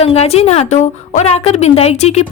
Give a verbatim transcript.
गंगा जी नहा दो और आकर बिंदाई जी के